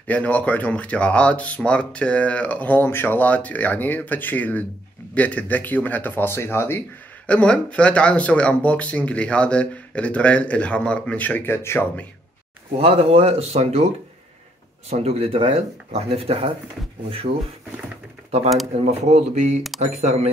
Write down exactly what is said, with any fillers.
لأنه أكو عندهم اختراعات سمارت هوم شغلات يعني فتشي البيت الذكي ومن هالتفاصيل هذه. المهم فتعالوا نسوي انبوكسنج لهذا الدريل الهامر من شركة شاومي. وهذا هو الصندوق، صندوق الدريل راح نفتحه ونشوف. طبعا المفروض بأكثر من